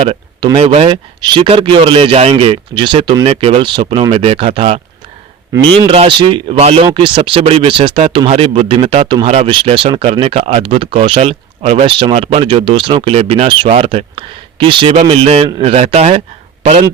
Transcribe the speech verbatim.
तुम्हें वह शिखर की ओर ले जाएंगे जिसे तुमने केवल सपनों में देखा था। मीन राशि वालों की सबसे बड़ी विशेषता है तुम्हारी बुद्धिमत्ता, तुम्हारा विश्लेषण करने का अद्भुत कौशल और वह समर्पण जो दूसरों के लिए बिना स्वार्थ की सेवा में रहता है। परंतु